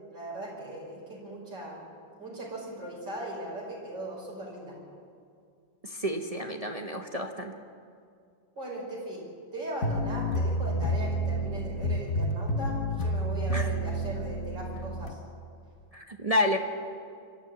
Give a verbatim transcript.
La verdad es que, es que es mucha, mucha cosa improvisada y la verdad que quedó súper linda. Sí, sí, a mí también me gustó bastante. Bueno, Steffi, te voy a abandonar, te dejo de tarea que termines de ver El Eternauta y yo me voy a ver el taller de, de las cosas. Dale.